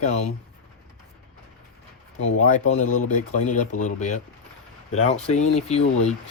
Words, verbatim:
comb. I'll wipe on it a little bit, clean it up a little bit. But I don't see any fuel leaks.